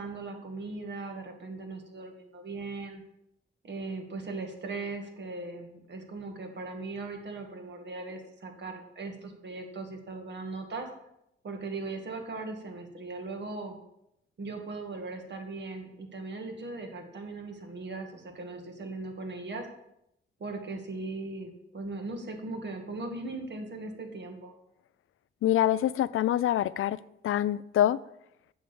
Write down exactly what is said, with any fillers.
dando la comida, de repente no estoy durmiendo bien, eh, pues el estrés, que es como que para mí ahorita lo primordial es sacar estos proyectos y estas buenas notas, porque digo, ya se va a acabar el semestre, ya luego yo puedo volver a estar bien. Y también el hecho de dejar también a mis amigas, o sea, que no estoy saliendo con ellas, porque sí, pues no, no sé, como que me pongo bien intensa en este tiempo. Mira, a veces tratamos de abarcar tanto